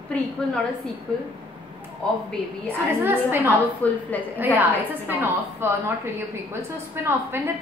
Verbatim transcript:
prequel, not a sequel of Baby. So and this is a spin-off. Have a full-fledged. Exactly, yeah, it's a spin-off, uh, not really a prequel. So spin-off. When they